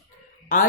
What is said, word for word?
I